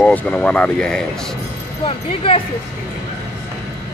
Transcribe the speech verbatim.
ball's gonna run out of your hands. Come on, be aggressive.